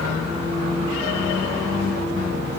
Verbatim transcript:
(no speech)